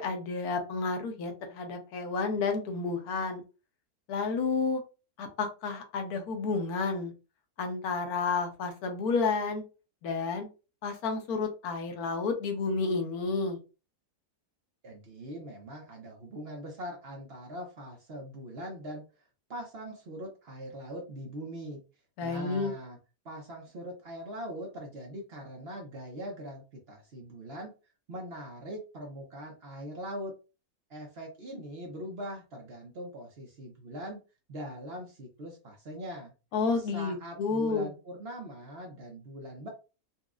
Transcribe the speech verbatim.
ada pengaruh ya terhadap hewan dan tumbuhan. Lalu, apakah ada hubungan antara fase bulan dan pasang surut air laut di bumi ini? Jadi memang ada hubungan besar antara fase bulan dan pasang surut air laut di bumi. Baik, Nah, pasang surut air laut terjadi karena gaya gravitasi bulan menarik permukaan air laut. Efek ini berubah tergantung posisi bulan dalam siklus fasenya. oh Saat gitu. bulan purnama dan bulan